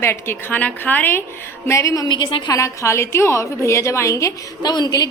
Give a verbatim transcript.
बैठ के खाना खा रहे हैं। मैं भी मम्मी के साथ खाना खा लेती हूँ और फिर भैया जब आएंगे तब उनके लिए